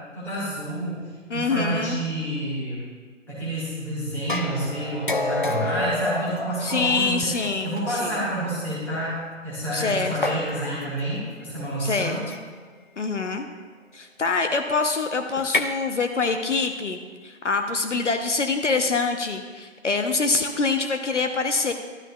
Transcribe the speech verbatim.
toda azul, em forma Uhum. de daqueles desenhos meio diagonais, sabe, então fica uma forma Sim, bonita. Eu sim, vou passar sim. para você, tá, essa essas Certo. maneiras aí também, pra você ter uma noção. Certo. Uhum. Tá, eu posso eu posso ver com a equipe a possibilidade de ser interessante, eh, não sei se o cliente vai querer aparecer.